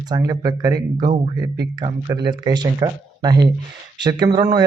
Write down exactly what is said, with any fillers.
चांगल्या प्रकारे गहू हे पीक काम करेल यात काही शंका नाही. शेतकरी मित्रांनो